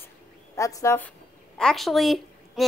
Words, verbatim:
that stuff. Actually,